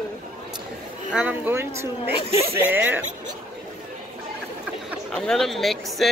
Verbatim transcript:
And I'm going to mix it. I'm gonna mix it.